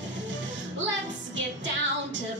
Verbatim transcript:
Let's get down to